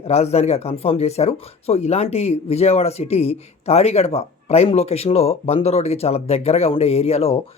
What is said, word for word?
రాజధానిగా కన్ఫర్మ్ చేశారు. సో ఇలాంటి విజయవాడ సిటీ తాడిగడప ప్రైమ్ లొకేషన్లో బందర్ రోడ్డుకి చాలా దగ్గరగా ఉండే ఏరియాలో